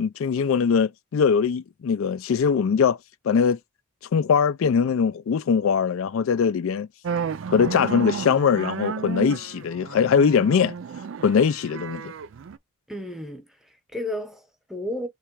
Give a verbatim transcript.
经经过那个热油的那个，其实我们叫把那个葱花变成那种糊葱花了，然后在这里边，嗯，和它炸出那个香味儿，然后混在一起的，还还有一点面混在一起的东西。嗯，这个糊